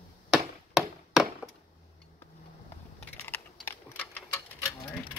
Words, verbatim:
All right.